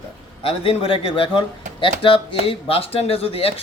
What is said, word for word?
আমি দিন ভরে কিনবো। এখন একটা এই বাস স্ট্যান্ডে যদি একশো